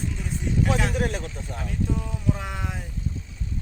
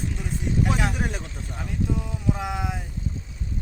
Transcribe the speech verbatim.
আমি তো মোরা